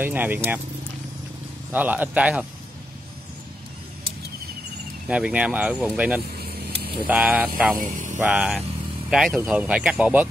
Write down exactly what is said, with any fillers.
Cái này Việt Nam đó là ít trái hơn. Nai Việt Nam ở vùng Tây Ninh người ta trồng và trái thường thường phải cắt bỏ bớt.